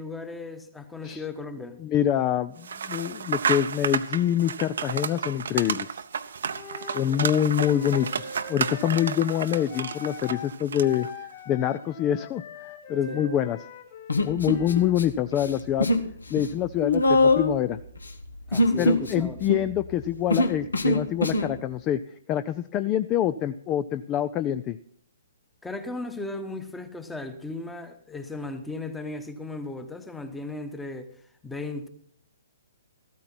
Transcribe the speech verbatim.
lugares has conocido de Colombia? Mira, lo que es Medellín y Cartagena son increíbles. Son muy, muy bonitos. Ahorita está muy de moda Medellín por las series estas de, de narcos y eso, pero es sí. muy buenas. Muy, muy, muy, muy bonita. O sea, la ciudad, le dicen la ciudad de la no. eterna primavera. Ah, sí, pero entiendo que es igual, a, el clima es igual a Caracas, no sé. ¿Caracas es caliente o, tem, o templado caliente? Caracas es una ciudad muy fresca, o sea, el clima eh, se mantiene también, así como en Bogotá, se mantiene entre veinte